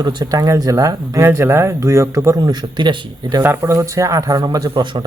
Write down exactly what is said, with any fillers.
হচ্ছে টাঙ্গাইল জেলা টাঙ্গাইল জেলা দুই অক্টোবর উনিশশো তিরাশি। এটা তারপরে হচ্ছে আঠারো নম্বর যে প্রশ্নটা